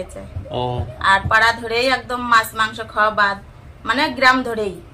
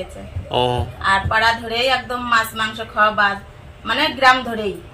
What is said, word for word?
ও আর পাড়া ধরেই একদম মাছ মাংস খাওয়া বাদ, মানে গ্রাম ধরেই।